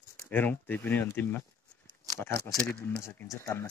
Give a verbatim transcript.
हेरौँ त्यही पनि अन्तिममा कथा कसरी बुन्न सकिन्छ तान्न